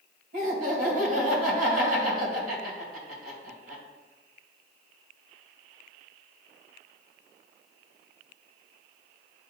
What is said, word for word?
(no speech)